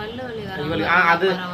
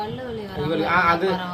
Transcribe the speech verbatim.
அது